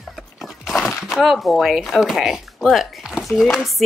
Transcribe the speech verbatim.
Oh boy. Okay. Look. Do you even see?